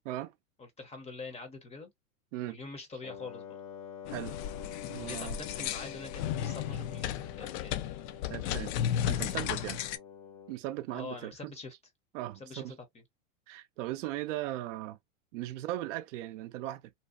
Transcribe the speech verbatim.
اه. قلت الحمد لله يعني عدت وكده. امم. واليوم مش طبيعي خالص برضه. حلو. جيت على نفس الميعاد اللي انا كان فيه الساعه اتناشر بالليل رجعت تاني. يا سلام، انت مثبت يعني، مثبت ميعاد اه انا بتاعك. مثبت شيفت. اه مثبت شيفت مثبت. بتاع فيه. طب اسمه ايه ده؟ مش بسبب الاكل يعني، ده انت لوحدك.